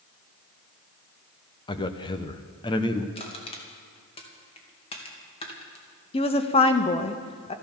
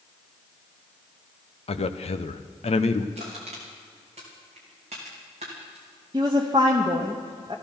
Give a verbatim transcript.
I got Heather, and I made him He was a fine boy. Uh